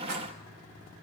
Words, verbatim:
(no speech)